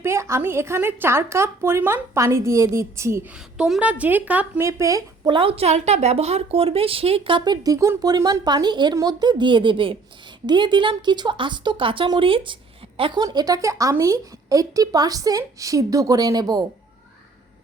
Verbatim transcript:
মেপে আমি এখানে চার কাপ পরিমাণ পানি দিয়ে দিচ্ছি। তোমরা যে কাপ মেপে পোলাও চালটা ব্যবহার করবে সেই কাপের দ্বিগুণ পরিমাণ পানি এর মধ্যে দিয়ে দেবে। দিয়ে দিলাম কিছু আস্ত কাঁচামরিচ। এখন এটাকে আমি এইট্টি পারসেন্ট সিদ্ধ করে নেব।